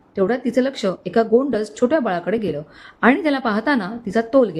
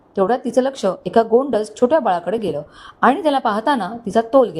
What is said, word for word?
तेवढ्यात तिचं लक्ष एका गोंडस छोट्या बाळाकडे गेलं आणि त्याला पाहताना तिचा तोल गेला.